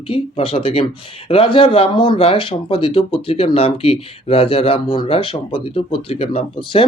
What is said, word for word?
কি ভাষা থেকে। রাজা রামমোহন রায় সম্পাদিত পত্রিকার নাম কি? রাজা রামমোহন রায় সম্পাদিত পত্রিকার নাম হচ্ছে